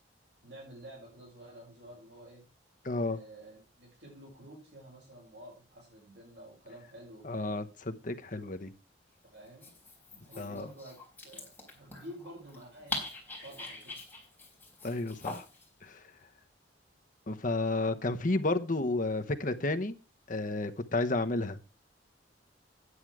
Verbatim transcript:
نعمل لعبة كده صغيرة هزار اللي هو إيه، اه. آه، نكتب له كروت فيها مثلا مواقف حصلت بينا وكلام حلو وكده. اه تصدق حلوة دي. فاهم؟ دي اه. برضه هت... هتجيب برضه معايا فرح وكده. ايوه صح. فكان في برضو آه، فكرة تاني آه، كنت عايز اعملها.